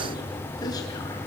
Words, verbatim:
This